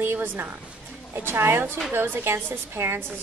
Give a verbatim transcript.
Lee was not. A child who goes against his parents is